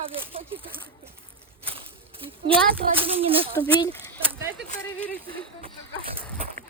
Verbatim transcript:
Нет, вроде бы не наступили. Дайте перевірити телефон.